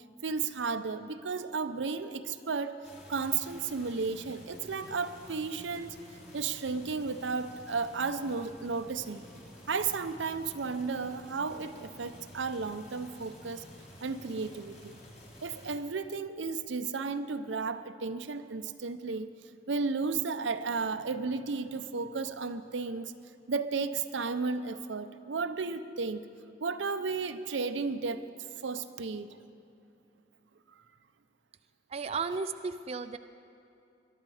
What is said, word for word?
feels harder because our brain expert constant simulation. It's like our patience is shrinking without uh, us no- noticing. I sometimes wonder how it affects our long-term focus and creativity. If everything is designed to grab attention instantly, we'll lose the uh, ability to focus on things that takes time and effort. What do you think? What are we trading depth for speed? I honestly feel that